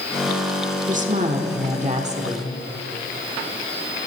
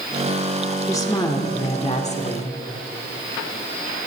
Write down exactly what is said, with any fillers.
He smiled in audacity.